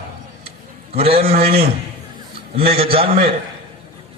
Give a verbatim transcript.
Good evening. Nigga John Mate.